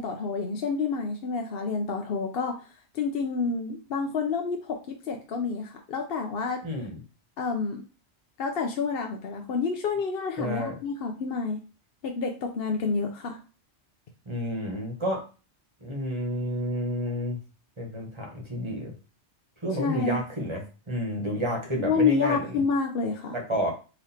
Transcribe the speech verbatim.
ต่อโทอย่างเช่นพี่ไม้ใช่ไหมคะเรียนต่อโทก็จริงๆบางคนเริ่มยี่สิบหก ยี่สิบเจ็ดก็มีค่ะแล้วแต่ว่าเอ่อแล้วแต่ช่วงเวลาของแต่ละคนยิ่งช่วงนี้งานหายากนี่ค่ะพี่ไม้เด็กๆตกงานกันเยอะค่ะอืมก็อืมเป็นคำถามที่ดีเพื่อมันดูยากขึ้นนะอืมดูยากขึ้นแบบไม่ได้ง่ายขึ้นมากเลยค่ะแต่ก็